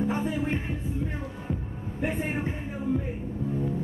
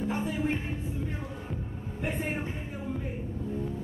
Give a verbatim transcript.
I think we did some miracle. They say the